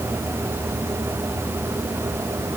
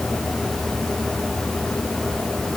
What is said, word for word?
(no speech)